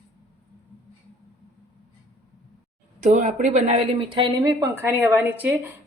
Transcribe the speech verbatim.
તો આપણી બનાવેલી મીઠાઈને મેં પંખાની હવા નીચે